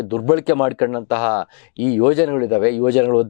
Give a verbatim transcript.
ದುರ್ಬಳಕೆ ಮಾಡ್ಕೊಂಡಂತಹ ಈ ಯೋಜನೆಗಳಿದ್ದಾವೆ. ಯೋಜನೆಗಳು